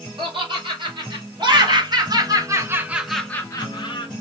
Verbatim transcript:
(no speech)